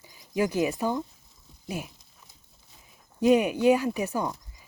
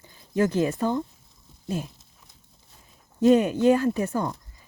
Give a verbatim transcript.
여기에서 네, 얘, 얘한테서